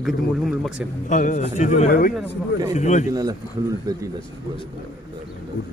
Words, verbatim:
قدموا لهم الماكسيموم. اه سيدي الهوي سيدي الوالي. محلول البديل